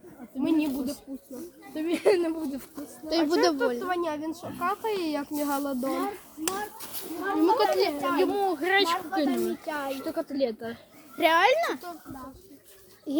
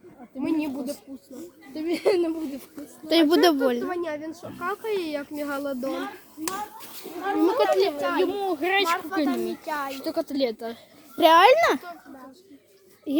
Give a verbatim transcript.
Мені буде вкусно. Тобі не буде вкусно. Тобі буде больно. Тут Ваня, він що, какає, як мегалодон? Йому, котлета, йому гречку кинули. Що котлета. Реально?